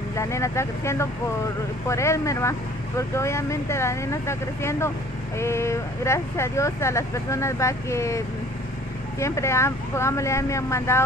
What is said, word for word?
La nena está creciendo por, por Elmer, ¿va? Porque obviamente la nena está creciendo, eh, gracias a Dios, a las personas, va, que siempre han, pongámosle, me han mandado